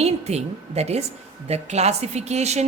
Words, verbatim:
main thing, that is the classification